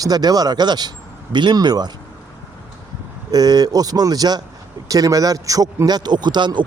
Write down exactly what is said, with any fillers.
İçinde ne var arkadaş? Bilim mi var? Ee, Osmanlıca kelimeler çok net okutan